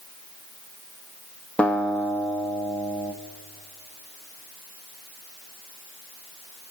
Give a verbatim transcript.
(no speech)